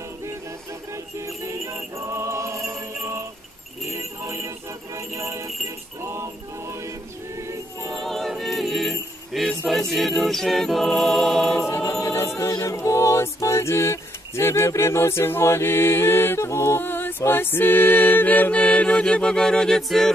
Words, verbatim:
И спаси души нас. Скажем, Господи, Тебе приносим молитву. Спаси, верные люди, Богородицы.